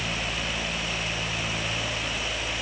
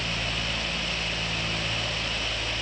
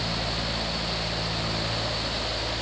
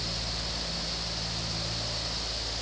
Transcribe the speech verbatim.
(no speech)